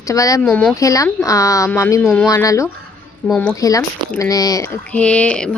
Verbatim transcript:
রাত্রেবেলা মোমো খেলাম, মামি মোমো আনালো, মোমো খেলাম, মানে খেয়ে